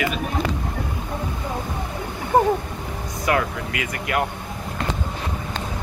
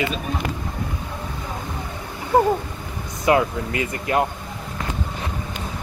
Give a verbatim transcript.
Surfing music, y'all.